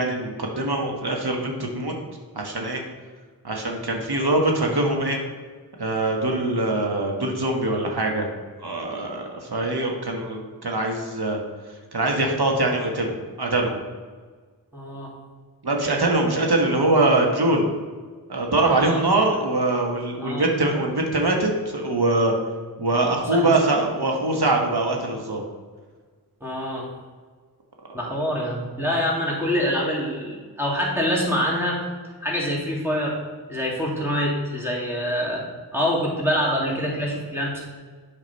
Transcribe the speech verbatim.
مقدمة وفي الآخر بنته تموت عشان إيه؟ عشان كان في ضابط فاكرهم إيه؟ آه دول آه دول زومبي ولا حاجة. آه فإيه كان كان عايز آه كان عايز يحتاط يعني ويقتلهم، قتلهم. اه لا مش قتلهم، مش قتل اللي هو جول، آه ضرب عليهم نار و- وال- اه والبنت والبنت ماتت و... وأخوه بقى سا... سا... وأخوه ساعده بقى وقتل الضابط. اه ده حوار يا عم. لا يا عم، انا كل الالعاب ال... او حتى اللي اسمع عنها حاجه زي فري فاير، زي فورتنايت، زي اه آه، كنت بلعب قبل كده كلاش اوف كلانس.